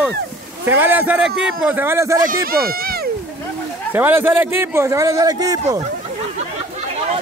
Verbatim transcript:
Se vale hacer equipo, se vale hacer equipo. Se vale hacer equipo, se vale hacer equipo.